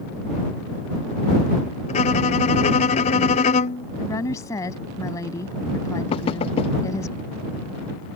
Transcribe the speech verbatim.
The runner said, "My lady," replied the groom, that his